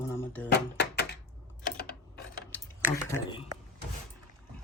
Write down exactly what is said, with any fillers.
เรามาเดินโอเค